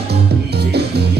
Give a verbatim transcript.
(no speech)